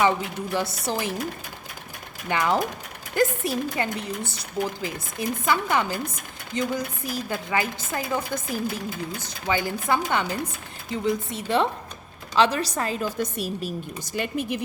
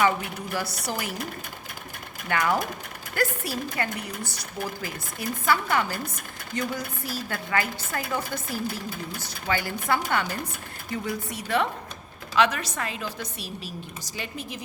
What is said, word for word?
how we do the sewing. Now, this seam can be used both ways. In some garments, you will see the right side of the seam being used, while in some garments, you will see the other side of the seam being used. Let me give you